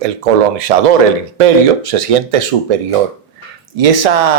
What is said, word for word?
el colonizador, el imperio, se siente superior. Y esa